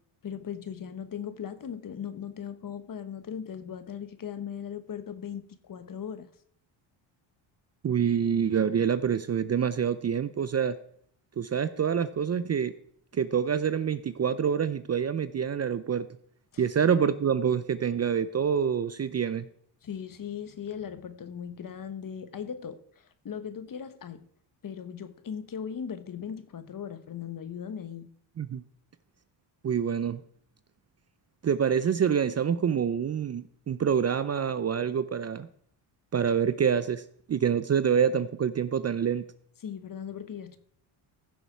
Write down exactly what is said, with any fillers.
Pero pues yo ya no tengo plata, no, te- no, no tengo cómo pagar un hotel, entonces voy a tener que quedarme en el aeropuerto veinticuatro horas. Uy, Gabriela, pero eso es demasiado tiempo. O sea, tú sabes todas las cosas que, que toca hacer en veinticuatro horas y tú allá metida en el aeropuerto. Y ese aeropuerto tampoco es que tenga de todo, sí tiene. Sí, sí, sí, el aeropuerto es muy grande, hay de todo. Lo que tú quieras hay. Pero yo, ¿en qué voy a invertir veinticuatro horas, Fernando? Ayúdame ahí. Ujú. Uy, bueno. ¿Te parece si organizamos como un, un programa o algo para, para ver qué haces y que no se te vaya tampoco el tiempo tan lento? Sí, Fernando, porque yo